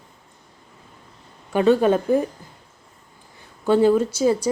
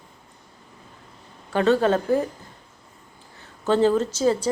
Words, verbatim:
கடுகு கலப்பு, கொஞ்சம் உரித்து வச்ச